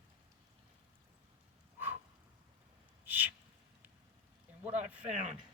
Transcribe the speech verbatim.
And what I found